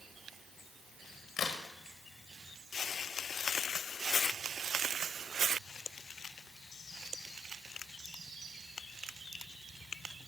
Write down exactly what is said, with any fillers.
(no speech)